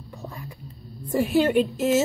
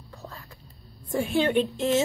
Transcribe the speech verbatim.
plaque. So here it is.